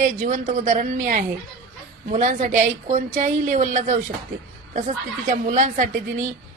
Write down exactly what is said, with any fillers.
जिवंत उदाहरण मी आहे. मुलांसाठी आई कोणत्याही लेवलला जाऊ शकते. तसंच ती तिच्या मुलांसाठी तिने